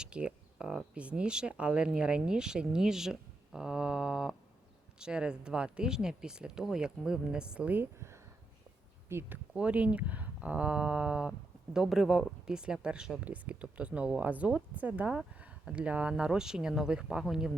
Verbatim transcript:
трошки пізніше, але не раніше, ніж через два тижні після того, як ми внесли під корінь добриво після першої обрізки. Тобто знову азот це да, для нарощення нових пагонів